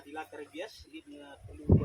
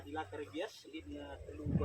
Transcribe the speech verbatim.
Ila karebias ini telu